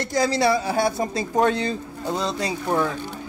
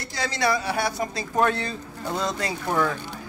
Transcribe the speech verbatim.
Hey, Kemina, I have something for you. A little thing for